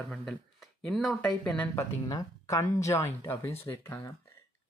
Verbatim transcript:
Bundle. இன்னொரு type என்னன்னு பார்த்தீங்கன்னா கன்ஜாயிண்ட் அப்படின்னு சொல்லியிருக்காங்க.